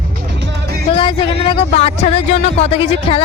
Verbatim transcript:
তো গাইস এখানে দেখো বাচ্চাদের জন্য কত কিছু খেলা